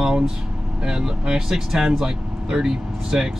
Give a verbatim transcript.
pounds, and my six ten's like thirty-six.